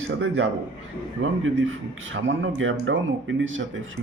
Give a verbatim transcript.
সাথে যাব এবং যদি সামান্য গ্যাপ ডাউন ওপেনের সাথে